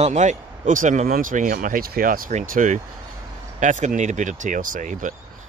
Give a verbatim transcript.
Aren't they? Also, my mum's ringing up my H P R Sprint two. That's going to need a bit of T L C, but